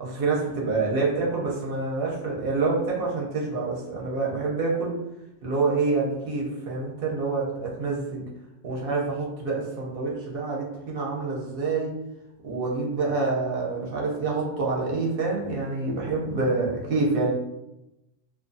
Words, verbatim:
اصل في ناس بتبقى اللي هي بتاكل بس ما لهاش في اللي هو بتاكل عشان تشبع، بس انا بقى بحب اكل اللي هو ايه يعني كيف، فاهم انت، اللي هو اتمزج ومش عارف احط بقى السندوتش ده عليه الطحينة عاملة ازاي، واجيب بقى مش عارف ايه احطه على ايه، فاهم يعني، بحب كيف يعني.